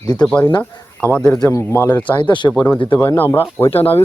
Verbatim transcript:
দিতে পারি না, আমাদের যে মালের চাহিদা সে পরিমাণ দিতে পারি না, আমরা ওইটা না